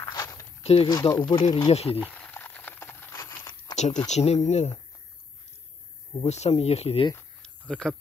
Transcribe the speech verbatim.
ठीक है दा ऊपर यखिदी चलते चीने में ना वो सब यखिदी अगर